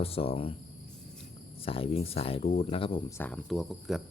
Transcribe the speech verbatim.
สองสายวิ่งสายรูดนะครับผมสามตัวก็เกือบ